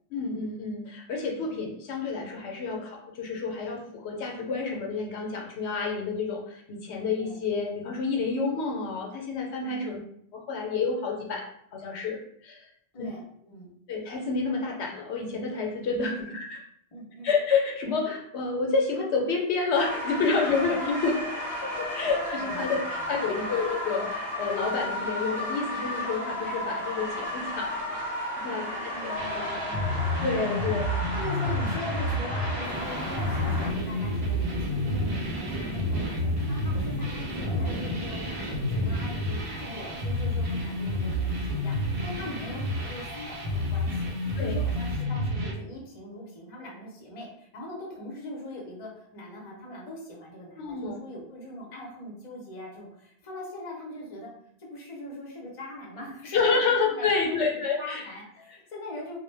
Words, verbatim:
嗯嗯嗯，而且作品相对来说还是要考就是说还要符合价值观什么的，就像你刚讲琼瑶阿姨的这种以前的一些，比方说《一帘幽梦》哦，它现在翻拍成嗯。后来也有好几版，好像是。对，对，嗯。对，台词没那么大胆了，我以前的台词真的嗯嗯。什么，呃，我最喜欢走边边了，你不知道有没有听过？就是它的它有一个这个，呃，老版的《一帘幽梦》，意思就是说他不是把这个姐夫抢了嘛，后来把那个对对。就是说你说的这几个版本里面，它其实大概是有一个情节的一个变化，它它不是单纯的就是说琼瑶阿姨我就是说不谈恋爱的这种情感，因为它没有谈对死党的关系，就是好像是当时就是依萍、如萍，她们两个是姐妹，然后呢，都同时就是说有一个男的好像她们俩都喜欢这个男的，就是哦。说有过这种爱恨纠结啊这种。放到现在他们就觉得这不是就是说是个渣男吗？是不是男主角对对对。就是一个渣男，现在人就